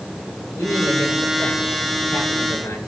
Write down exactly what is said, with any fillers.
Ini lebih cepat, tidak lebih